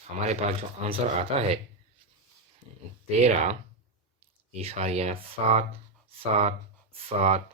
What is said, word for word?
हमारे पास जो आंसर आता है तेरह इशारिया सात सात सात